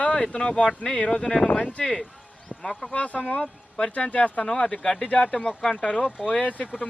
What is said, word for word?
ఇథనోబాట్ని ఈరోజు నేను మంచి మొక్క కోసము పరిచయం చేస్తాను. అది గడ్డి జాతి మొక్క అంటారు. పోయేసి కుటుంబం